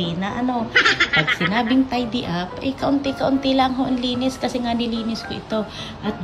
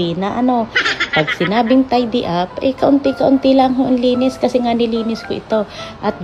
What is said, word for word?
na ano, pag sinabing tidy up, eh kaunti-kaunti lang ho ang linis kasi nga nilinis ko ito. At